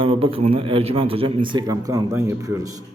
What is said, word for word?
ve bakımını Ercüment Hocam Instagram kanalından yapıyoruz.